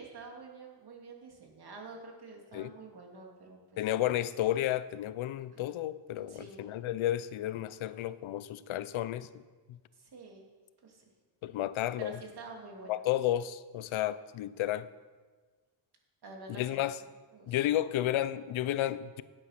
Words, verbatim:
Estaba muy bien muy bien diseñado, creo que estaba Sí. muy bueno, pero, pues Tenía buena historia, tenía buen todo, pero al Sí. final del día decidieron hacerlo como sus calzones y Sí, pues sí. pues Pero sí matarlo, estaba muy o a bueno. todos, o sea, literal. Además, Y la es más, canción me yo gustó. digo que hubieran yo hubieran